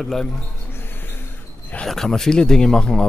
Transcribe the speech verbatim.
bleiben. Ja, da kann man viele Dinge machen.